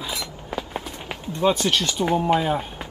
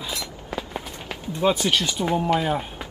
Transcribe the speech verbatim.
двадцать шестого мая